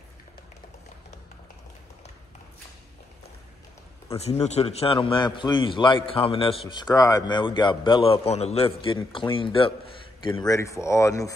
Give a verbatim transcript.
If you're new to the channel, man, please like, comment, and subscribe, man. We got Bella up on the lift, getting cleaned up, getting ready for all new